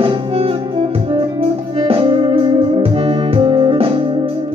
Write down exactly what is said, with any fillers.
(no speech)